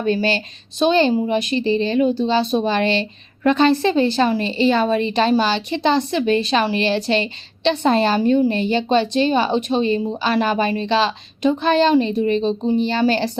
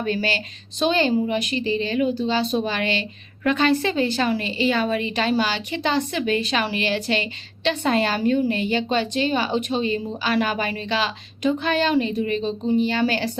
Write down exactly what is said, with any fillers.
ပေမဲ့စိုးရိမ်မှုတော့ရှိသေးတယ်လို့သူကဆိုပါတယ်ရခိုင်စစ်ဘေးရှောင်နေအေယာဝတီတိုင်းမှာခေတ္တစစ်ဘေးရှောင်နေတဲ့အချိန်တက်ဆိုင်ရာမြို့နယ်ရက်ကွက်ကျေးရွာအုပ်ချုပ်ရေးမှုအာဏာပိုင်တွေကဒုက္ခရောက်နေသူတွေကိုကူညီရမယ့်အစ